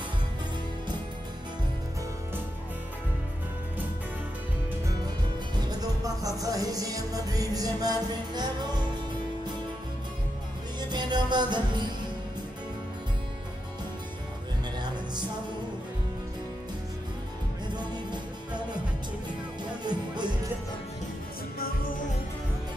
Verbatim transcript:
خطا هزي ما بيب زمان من نبو يمين ومدني من عمد صابو نبوني من بلو تولي وذكرتني